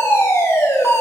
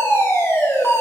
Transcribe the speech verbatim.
(no speech)